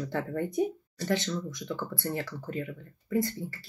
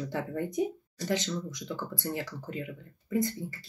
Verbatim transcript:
этапе войти. Дальше мы уже только по цене конкурировали. В принципе, никаких